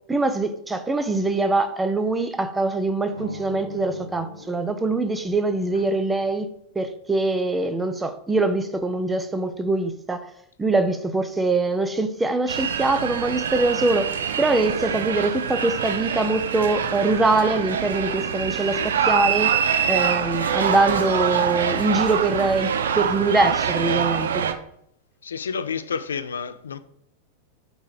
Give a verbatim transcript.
Prima, sve- cioè, prima si svegliava eh, lui a causa di un malfunzionamento della sua capsula, dopo lui decideva di svegliare lei perché, non so, io l'ho visto come un gesto molto egoista, lui l'ha visto forse è uno scienzia- è una scienziata, non voglio stare da solo, però ha iniziato a vivere tutta questa vita molto eh, rurale all'interno di questa navicella spaziale, ehm, andando in giro per, per l'universo praticamente. Sì, sì, l'ho visto il film. Non-